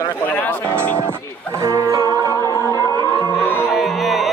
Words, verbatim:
Buenas, soy Mónica.